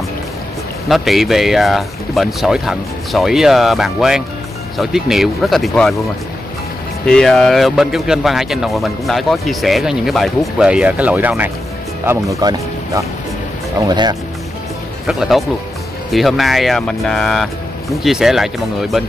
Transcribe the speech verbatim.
Nó trị về uh, cái bệnh sỏi thận, sỏi uh, bàng quang, sỏi tiết niệu, rất là tuyệt vời luôn rồi. Thì uh, bên cái kênh Văn Hải Channel của mình cũng đã có chia sẻ những cái bài thuốc về uh, cái loại rau này. Đó mọi người coi này, đó, đó mọi người thấy không? Rất là tốt luôn. Thì hôm nay uh, mình uh, muốn chia sẻ lại cho mọi người bên